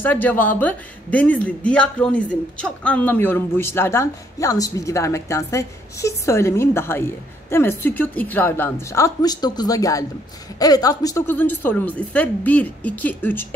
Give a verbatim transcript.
Cevabı Denizli. Diakronizm. Çok anlamıyorum bu işlerden. Yanlış bilgi vermektense hiç söylemeyeyim daha iyi. Değil mi? Sükut ikrardandır. altmış dokuza geldim. Evet, altmış dokuzuncu sorumuz ise bir, iki, üç